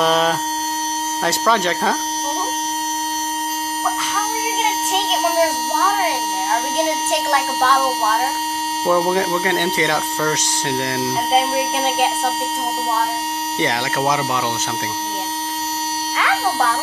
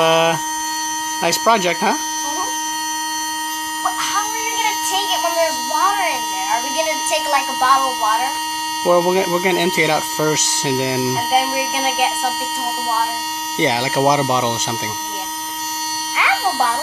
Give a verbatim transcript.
Uh, nice project, huh? Mm-hmm. But how are you gonna take it when there's water in there? Are we gonna take like a bottle of water? Well, we're gonna, we're gonna empty it out first, and then... And then we're gonna get something to hold the water? Yeah, like a water bottle or something. Yeah. I have a bottle.